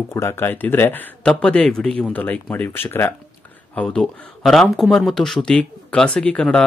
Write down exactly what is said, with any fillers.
ಕೂಡ ಕಾಯ್ತಿದ್ರೆ ತಪ್ಪದೇ ವಿಡಿಯೋಗೆ ಒಂದು ಲೈಕ್ ಮಾಡಿ ವೀಕ್ಷಕರೇ. ಹೌದು, ರಾಮ್ ಕುಮಾರ್ ಮತ್ತು ಶ್ರುತಿ ಖಾಸಗಿ ಕನ್ನಡ